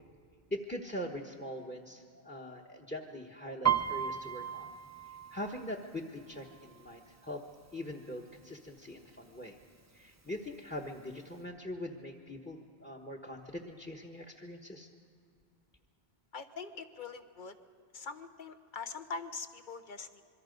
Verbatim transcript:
It could celebrate small wins, uh, gently highlight areas to work on. Having that weekly check-in might help even build consistency in a fun way. Do you think having digital mentor would make people uh, more confident in chasing new experiences? I think it really would. Something, uh, sometimes people just need